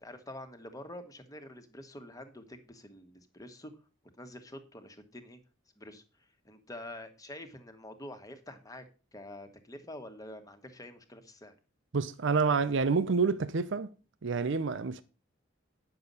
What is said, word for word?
انت عارف طبعا اللي بره مش هتلاقي غير الاسبريسو اللي هاند، وتكبس الاسبريسو وتنزل شوت ولا شوتين ايه اسبريسو. انت شايف ان الموضوع هيفتح معاك كتكلفه ولا ما عندكش اي مشكله في السعر؟ بص انا مع يعني ممكن نقول التكلفه يعني ايه، ما- مش